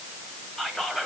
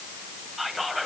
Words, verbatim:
I got